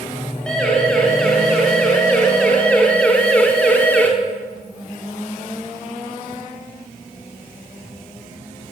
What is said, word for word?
(no speech)